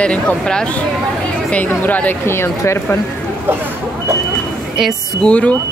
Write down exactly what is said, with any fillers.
Querem comprar, quem morar aqui em Antwerpen, é seguro.